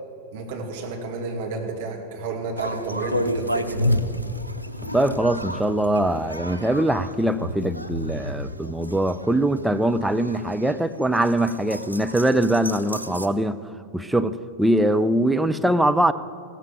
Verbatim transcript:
ممكن اخش انا كمان المجال بتاعك، احاول ان انا اتعلم تمريض وانت تفيدني. طيب خلاص ان شاء الله لما نتقابل هحكي لك وافيدك بالموضوع كله، وانت برضه تعلمني حاجاتك وانا اعلمك حاجات، ونتبادل بقى المعلومات مع بعضينا والشغل ونشتغل مع بعض.